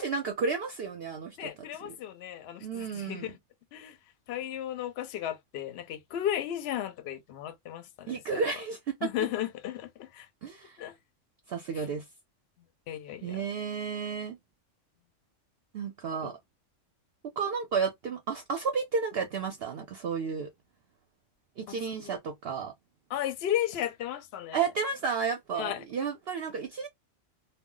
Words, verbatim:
ってなんかくれますよね、あの人ね、たくれますち。よね、あのう人たち。ん。大量のお菓子があって、なんか一個ぐらいいいじゃんとか言ってもらってましたね、いくらいそういえば。じゃさすがです。いやいやいや。ねえ。なんか、他なんかやってま、あ、遊びってなんかやってましたなんかそういう一遊輪車び。とか。あ、一輪車やってましたあ、やっね。てましたやっぱ。はい。やっぱりなんか一